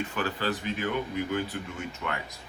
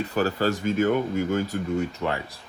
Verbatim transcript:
For the first video, we're going to do it twice.